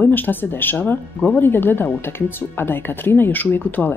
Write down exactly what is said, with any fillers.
Ovime šta se dešava, govori da gleda utakmicu, a da je Katrina još uvijek u toaletu.